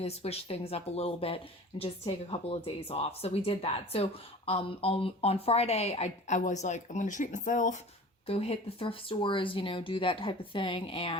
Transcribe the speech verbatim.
switch things up a little bit and just take a couple of days off. So we did that. So um, on, on Friday, I, I was like, I'm going to treat myself, go hit the thrift stores, you know, do that type of thing. And